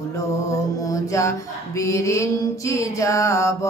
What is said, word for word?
ముజా బిరించి జాబ